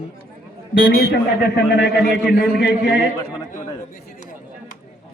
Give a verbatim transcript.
दोन्ही संघाच्या संघनायकांनी याची नोंद घ्यायची आहे.